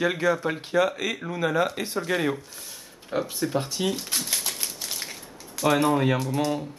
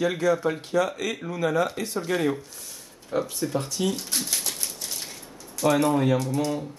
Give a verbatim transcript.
Dialga, Palkia et Lunala et Solgaleo. Hop, c'est parti. Ouais, non, il y a un moment...